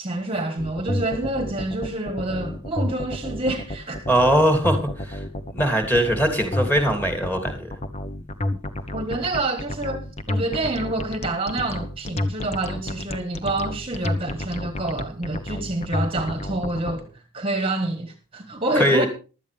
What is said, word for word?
潜水啊什么，我就觉得那个简直就是我的梦中世界。哦，那还真是，它景色非常美的，我感觉。我觉得那个就是，我觉得电影如果可以达到那样的品质的话，就其实你光视觉本身就够了，你的剧情只要讲得通，我就可以让你，我可以